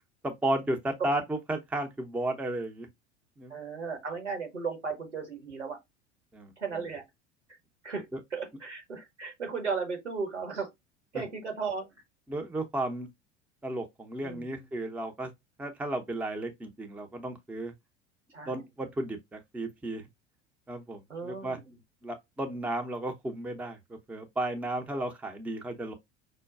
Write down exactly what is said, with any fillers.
สปอนจุดสตาร์ตปุ๊บข้างๆคือบอสอะไรอย่างงี้เออเอาง่ายๆเนี่ยคุณลงไปคุณเจอ ซี พี แล้วอะแค่นั้นเลยอะแล้วคุณจะอะไรไปสู้เขาครับแค่คิดก็ท้อด้วยด้วยความตลกของเรื่องนี้คือเราก็ถ้าถ้าเราเป็นรายเล็กจริงๆเราก็ต้องซื้อต้นวัตถุดิบจาก ซี พี ครับผมเรียกว่าต้นน้ำเราก็คุมไม่ได้เผลอๆปลายน้ำถ้าเราขายดีเขาจะลด